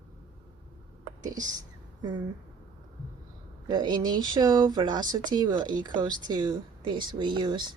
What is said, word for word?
this. Mm. The initial velocity will equals to this. We use